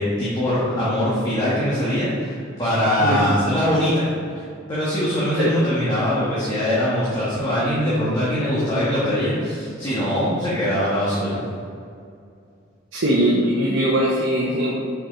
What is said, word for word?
eh, tipo r- amorfidad que me salía para hacerla bonita. Pero sí, usualmente Sí. uno terminaba lo que hacía era mostrárselo a alguien, de pronto a alguien le gustaba y lo pedía, si no, se quedaba en la basura. Sì, i i io vorresti